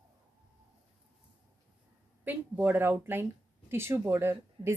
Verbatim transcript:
Pink border outline, tissue border,